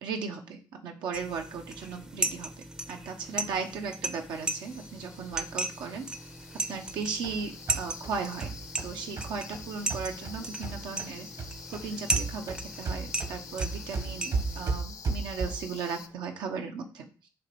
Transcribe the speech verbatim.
Ready হবে। আপনার পরের ওয়ার্কআউট এর জন্য রেডি হবে। আর তাছাড়া ডায়েটেরও একটা ব্যাপার আছে। আপনি যখন ওয়ার্কআউট করেন, আপনার পেশি আ ক্ষয় হয়। তো সেই ক্ষয়টা পূরণ করার জন্য বিভিন্ন ধরনের প্রোটিন জাতীয় খাবার খেতে হয়। তারপর ভিটামিন, আ মিনারেলস এগুলা রাখতে হয় খাবারের মধ্যে।